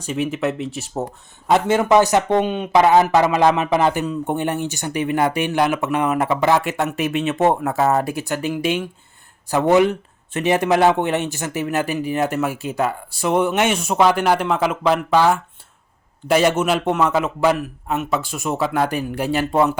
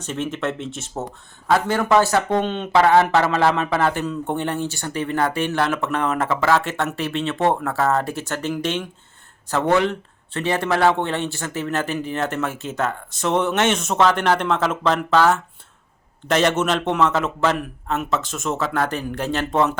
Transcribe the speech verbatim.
seventy-five inches po. At meron pa isa pong paraan para malaman pa natin kung ilang inches ang T V natin, lalo pag naka-bracket ang T V nyo po, nakadikit sa dingding, sa wall. So hindi natin malaman kung ilang inches ang T V natin, hindi natin makikita. So ngayon susukatin natin mga kalukban pa, diagonal po mga kalukban ang pagsusukat natin. Ganyan po ang